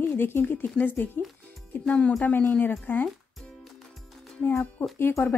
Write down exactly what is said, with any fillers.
ये देखिए इनकी थिकनेस देखिए कितना मोटा मैंने इन्हें रखा है। मैं आपको एक और